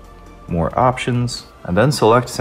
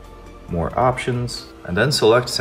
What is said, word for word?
more options, and then select